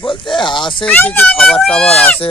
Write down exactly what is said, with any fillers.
বলতে আসে কিছু খাবার টাবার আসে